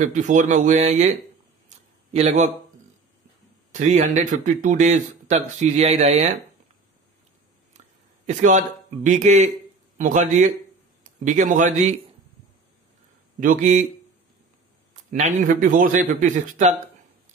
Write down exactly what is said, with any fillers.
चौवन में हुए हैं ये ये लगभग तीन सौ बावन डेज तक सीजीआई रहे हैं। इसके बाद बीके मुखर्जी बीके मुखर्जी जो कि उन्नीस सौ चौवन से छप्पन तक